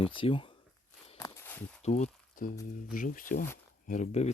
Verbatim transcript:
І тут вже все, гриби